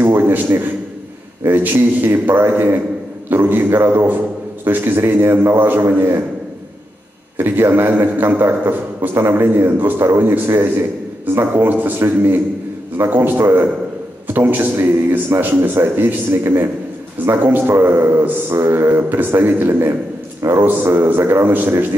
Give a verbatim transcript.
сегодняшних Чехии, Праги, других городов с точки зрения налаживания региональных контактов, установления двусторонних связей, знакомства с людьми, знакомства в том числе и с нашими соотечественниками, знакомства с представителями Росзагранучреждений.